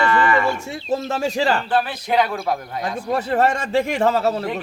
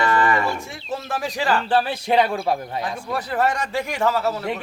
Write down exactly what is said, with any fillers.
বলছি কম দামে সেরা কম দামে সেরা গরু পাবে ভাই। আজকে প্রবাসী ভাইরা দেখেই ধামাকা মনে